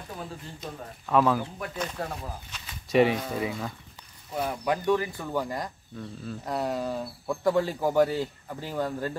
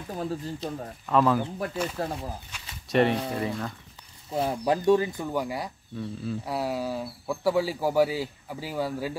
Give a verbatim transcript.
வந்துச்சுன்னு சொன்னேன். ஆமாங்க, ரொம்ப டேஸ்டான பழம். சரிங்க சரிங்கண்ணா. பண்டூரின்னு சொல்லுவாங்க, கொத்தவள்ளி கோபாரி அப்படிங்கிற ரெண்டு